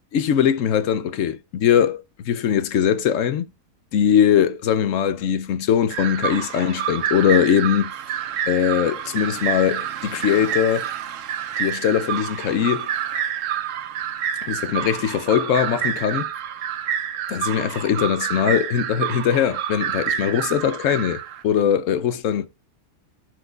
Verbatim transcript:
Ich überlege mir halt dann, okay, wir, wir führen jetzt Gesetze ein, die, sagen wir mal, die Funktion von K Is einschränkt oder eben äh, zumindest mal die Creator, die Ersteller von diesem K I, wie sagt man, rechtlich verfolgbar machen kann. Dann sind wir einfach international hinter, hinterher. Wenn, weil ich meine, Russland hat keine. Oder äh, Russland